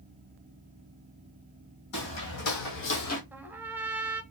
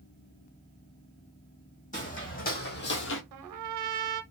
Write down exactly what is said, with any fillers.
(no speech)